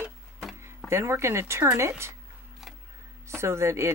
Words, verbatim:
Then we're going to turn it so that it